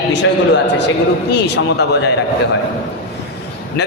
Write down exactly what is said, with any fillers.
বিষয়গুলো আছে সেগুলো কি সমতা বজায় রাখতে হয়।